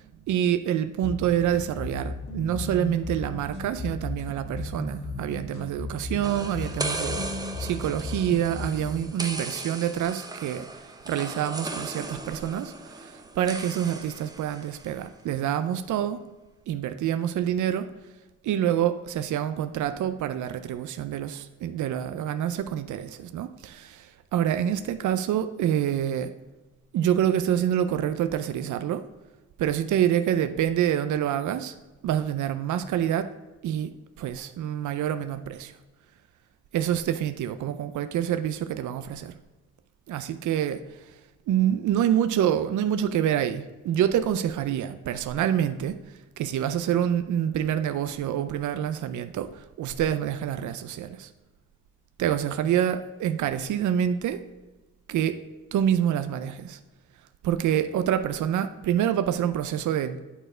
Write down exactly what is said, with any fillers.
Y el punto era desarrollar no solamente la marca, sino también a la persona. Había temas de educación, había temas de psicología, había un, una inversión detrás que realizábamos con ciertas personas para que esos artistas puedan despegar. Les dábamos todo, invertíamos el dinero y luego se hacía un contrato para la retribución de, los, de la ganancia con intereses, ¿no? Ahora, en este caso, eh, yo creo que estás haciendo lo correcto al tercerizarlo, pero sí te diré que depende de dónde lo hagas, vas a obtener más calidad y pues mayor o menor precio. Eso es definitivo, como con cualquier servicio que te van a ofrecer. Así que no hay mucho, no hay mucho que ver ahí. Yo te aconsejaría personalmente que si vas a hacer un primer negocio o un primer lanzamiento, ustedes manejen las redes sociales. Te aconsejaría encarecidamente que tú mismo las manejes. Porque otra persona primero va a pasar un proceso de